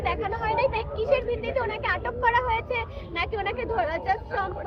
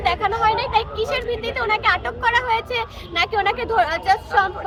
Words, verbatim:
দেখানো হয় নাই, তাই কিসের ভিত্তিতে ওনাকে আটক করা হয়েছে নাকি ওনাকে জাস্ট